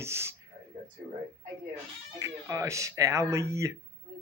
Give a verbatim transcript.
Uh, you got two, right? I do. I do. Gosh, Allie.